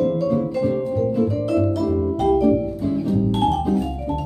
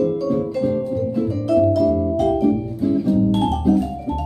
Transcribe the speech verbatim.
(no speech)